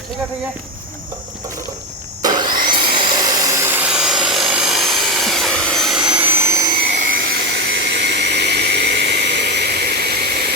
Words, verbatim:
ठीक है ठीक है